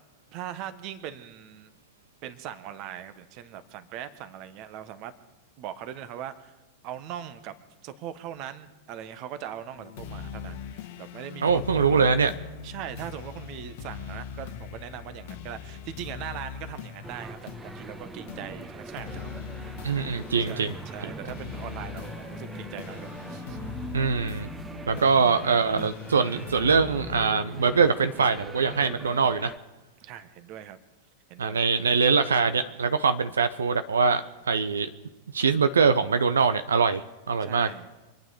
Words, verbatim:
ถ้าถ้ายิ่งเป็นเป็นสั่งออนไลน์ครับอย่างเช่นแบบสั่ง Grab สั่งอะไรเงี้ยเราสามารถบอกเขาได้ด้วยครับว่าเอาน่องกับสะโพกเท่านั้นอะไรเงี้ยเขาก็จะเอาน่องกับสะโพกมาเท่านั้นแบบไม่ได้มีโอ้เพิ่งรู้เลยเนี่ยใช่ถ้าสมมติว่าคุณมีสั่งนะก็ผมก็แนะนำว่าอย่างนั้นก็ได้จริงๆอ่ะหน้าร้านก็ทำอย่างนั้นได้ครับแต่บางทีเราก็เกรงใจใช่ใช่จริงจริงใช่แต่ถ้าเป็นออนไลน์เรารู้สึกเกรงใจกันอืมแล้วก็เอ่อส่วนส่วนเรื่องอ่าเบอร์เกอร์กับเฟรนช์ฟรายก็ยังให้แมคโดนัลด์อยู่นะใช่เห็นด้วยครับในในเลนส์ราคาเนี่ยแล้วก็ความเป็นฟาสต์ฟู้ดเพราะว่าไอชีสเบอร์เกอร์ของแมคโดนัลด์เนี่ยอร่อยอร่อยมาก